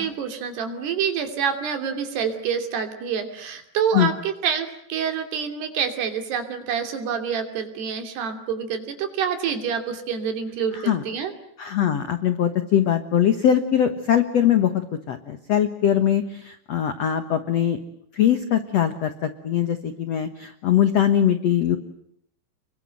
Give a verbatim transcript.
ये पूछना चाहूँगी कि जैसे आपने अभी-अभी सेल्फ केयर स्टार्ट की है, तो हुँ। आपके सेल्फ केयर रूटीन में कैसा है? जैसे आपने बताया सुबह भी आप करती हैं, शाम को भी करती हैं, तो क्या चीज़ें आप उसके अंदर इंक्लूड हाँ, करती हैं? हाँ, आपने बहुत अच्छी बात बोली। सेल्फ केयर सेल्फ केयर में बहुत कुछ आता है। सेल्फ केयर में अ, आप अपने फेस का ख़्याल कर सकती हैं, जैसे कि मैं अ, मुल्तानी मिट्टी